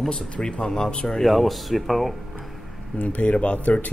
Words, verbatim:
Almost a three pound lobster. Yeah, almost three pound. And paid about thirteen.